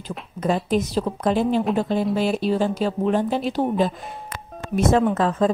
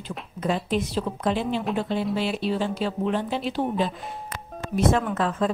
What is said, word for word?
cukup gratis, cukup kalian yang udah kalian bayar iuran tiap bulan kan itu udah bisa mengcover